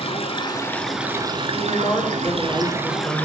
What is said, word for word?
We will not get a life for fun.